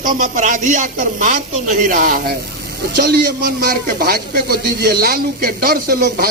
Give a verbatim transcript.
कम अपराधी आकर मार तो नहीं रहा है, तो चलिए मन मार के भाजपा को दीजिए। लालू के डर से लोग